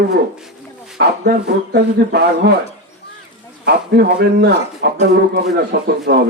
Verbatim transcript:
আপনার ভোটটা যদি বার হয়, আপনি হবেন না, আপনার লোক হবে না, স্বতন্ত্র হবে।